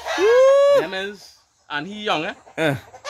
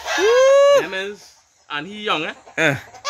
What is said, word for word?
Them is, and he young, eh? Uh.